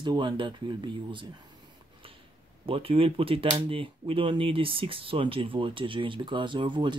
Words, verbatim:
the one that we'll be using. But we will put it on the, we don't need the six hundred voltage range because our voltage